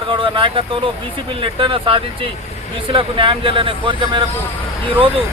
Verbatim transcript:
గౌడ్ నాయకత్వంలో బీసీ బిల్లును ఎట్టైనా సాధించి బీసీలకు న్యాయం చేయాలనే కోరిక మేరకు ఈరోజు